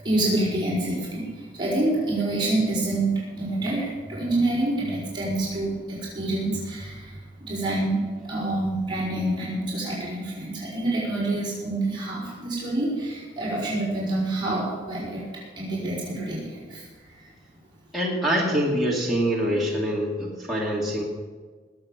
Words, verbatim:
usability and safety. So I think innovation isn't limited to engineering, it extends to experience, design, um, branding, and societal influence. So I think the technology is only half the story. The adoption depends on how well it integrates into daily life. And I think we are seeing innovation in financing